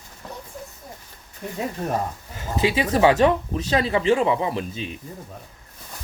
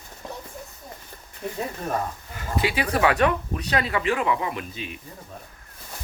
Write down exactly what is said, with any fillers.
케이텍스가. 케이텍스 맞아? 우리 시안이가 열어봐봐 뭔지. 열어봐라.